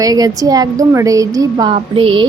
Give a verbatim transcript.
হয়ে গেছে একদম রেডি। বাপরে